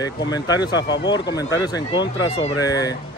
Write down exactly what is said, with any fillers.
Eh, comentarios a favor, comentarios en contra sobre